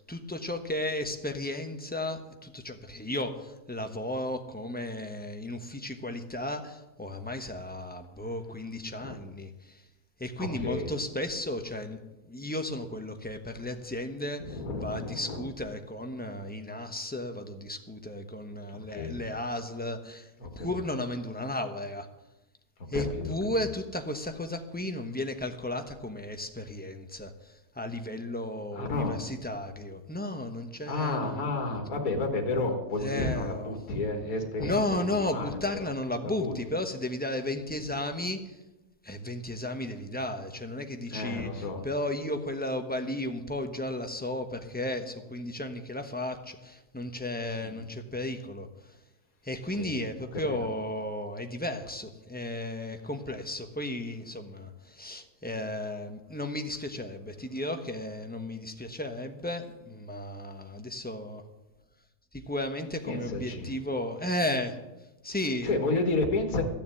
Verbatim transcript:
tutto ciò che è esperienza, tutto ciò, perché io lavoro come in uffici qualità oramai sa boh, quindici anni, e quindi okay. molto spesso, cioè, io sono quello che per le aziende va a discutere con i N A S, vado a discutere con okay. le, le A S L, okay. pur non avendo una laurea. Eppure tutta questa cosa qui non viene calcolata come esperienza a livello ah, universitario. No, non c'è. Ah, ah, vabbè, vabbè, però vuol dire eh, non la butti, eh, esperienza. No, no, buttarla non la butti, però se devi dare venti esami, eh, venti esami devi dare, cioè non è che dici, eh, so. però io quella roba lì un po' già la so perché sono quindici anni che la faccio, non c'è, non c'è pericolo. E quindi è proprio, è diverso, è complesso. Poi insomma eh, non mi dispiacerebbe, ti dirò che non mi dispiacerebbe, ma adesso sicuramente come Pensaci. obiettivo eh sì, cioè voglio dire, pensa